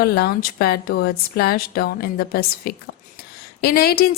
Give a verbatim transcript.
launch pad towards splashdown in the Pacific. In eighteen